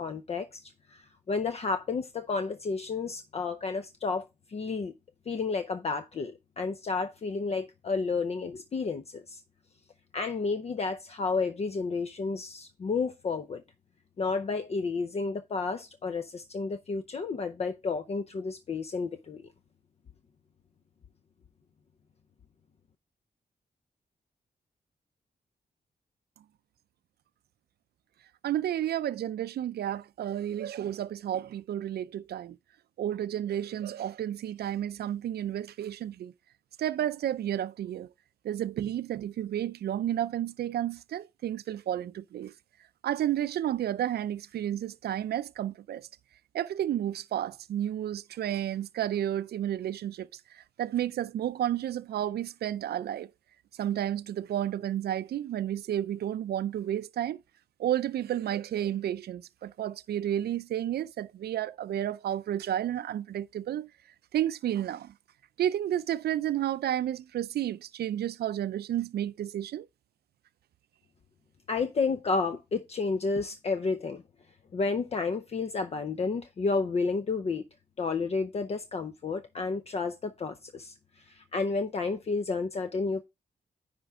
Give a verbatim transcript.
context. When that happens, the conversations uh, kind of stop feel feeling like a battle and start feeling like a learning experiences. And maybe that's how every generations move forward, not by erasing the past or resisting the future, but by talking through the space in between. Another area where generational gap uh, really shows up is how people relate to time. Older generations often see time as something you invest patiently, step by step, year after year. There's a belief that if you wait long enough and stay consistent, things will fall into place. Our generation, on the other hand, experiences time as compressed. Everything moves fast news, trends, careers, even relationships. That makes us more conscious of how we spend our life, sometimes to the point of anxiety when we say we don't want to waste time. Older people might hear impatience, but what we're really saying is that we are aware of how fragile and unpredictable things feel now. Do you think this difference in how time is perceived changes how generations make decisions? I think uh, it changes everything. When time feels abundant, you are willing to wait, tolerate the discomfort, and trust the process. And when time feels uncertain, you